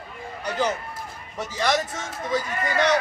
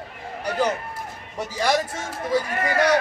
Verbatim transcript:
I don't. But the attitude, the way you came out,